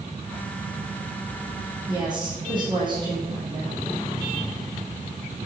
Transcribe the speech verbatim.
Yes, this was true. Yeah.